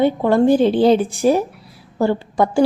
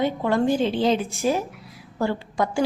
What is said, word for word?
குழம்பு ரெடி ஆயிடுச்சு. ஒரு பத்து